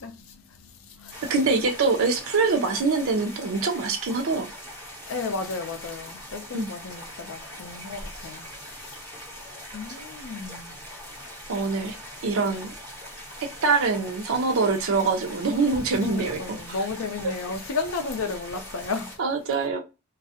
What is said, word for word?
근데 이게 또 에스프레소 맛있는 데는 또 엄청 맛있긴 하더라고. 네, 맞아요, 맞아요. 조금 맛있는 진짜 맛있긴 한 것 같아요. 음. 오늘 이런 색다른 선호도를 들어가지고 너무 재밌네요, 이거. 너무 재밌네요. 시간 가는 줄을 몰랐어요. 맞아요.